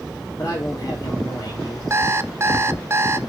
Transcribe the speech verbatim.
But I won't have no more.